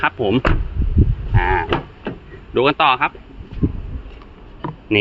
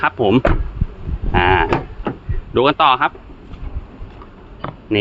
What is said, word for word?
ครับผมอ่าดูกันต่อครับ